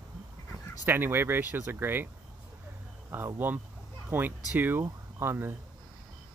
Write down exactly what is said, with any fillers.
Standing wave ratios are great. Uh, one point two on the